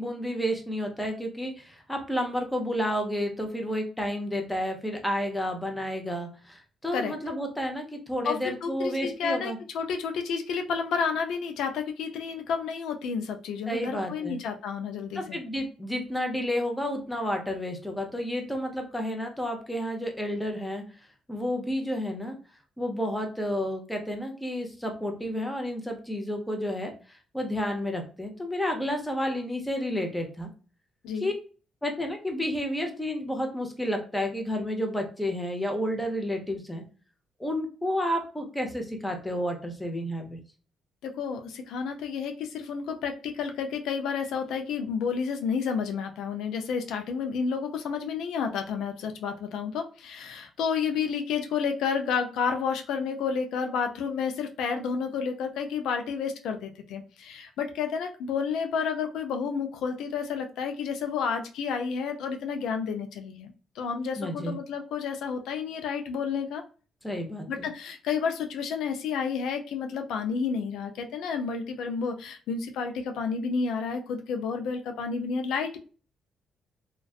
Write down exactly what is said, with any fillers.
बूंद भी वेस्ट नहीं होता है, क्योंकि आप प्लम्बर को बुलाओगे तो फिर वो एक टाइम देता है, फिर आएगा, बनाएगा। तो करेक्ट। मतलब होता है ना कि थोड़े और फिर देर तो दूसरी चीज़ वेस्ट ही क्या है ना होगा। कि छोटी-छोटी चीज़ के लिए प्लम्बर आना भी नहीं चाहता, क्योंकि इतनी इनकम नहीं होती इन सब चीज़ों में, सही घर में बात कोई है। नहीं चाहता आना जल्दी तो से। फिर जि जितना डिले होगा उतना वाटर वेस्ट होगा। तो ये तो मतलब कहे ना तो आपके यहाँ जो एल्डर हैं, वो भी जो है ना, वो बहुत अ, कहते हैं ना कि सपोर्टिव हैं और इन सब चीज़ों को जो है वो ध्यान में रखते हैं। तो मेरा अगला सवाल इन्हीं से रिलेटेड था जी। कि कहते हैं ना कि बिहेवियर चेंज बहुत मुश्किल लगता है कि घर में जो बच्चे हैं या ओल्डर रिलेटिव्स हैं, उनको आप कैसे सिखाते हो वाटर सेविंग हैबिट्स? देखो, सिखाना तो ये है कि सिर्फ़ उनको प्रैक्टिकल करके, कई बार ऐसा होता है कि बोली से नहीं समझ में आता है उन्हें। जैसे स्टार्टिंग में इन लोगों को समझ में नहीं आता था, मैं अब सच बात बताऊँ तो। तो ये भी लीकेज को लेकर, गा कार वॉश करने को लेकर, बाथरूम में सिर्फ़ पैर धोने को लेकर कई-कई बाल्टी वेस्ट कर देते थे। बट कहते हैं ना, बोलने पर अगर कोई बहू मुँह खोलती है तो ऐसा लगता है कि जैसे वो आज की आई है और इतना ज्ञान देने चली है। तो हम जैसों हाँ को तो जी, मतलब कुछ ऐसा होता ही नहीं है राइट बोलने का। सही बात बट है। कई बार सिचुएशन ऐसी आई है कि मतलब पानी ही नहीं रहा। कहते हैं ना, मल्टीपल वो म्युनिसिपैलिटी का पानी भी नहीं आ रहा है, खुद के बोरवेल का पानी भी नहीं है, लाइट